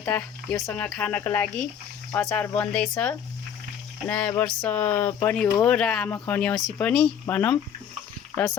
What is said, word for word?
योसँग खानको लागि अचार बन्दैछ। नयाँ वर्ष पनि हो र आमा खुवाउने औँसी पनि भनौँ र